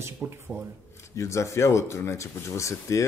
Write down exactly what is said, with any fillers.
esse portfólio. E o desafio é outro, né? Tipo, de você ter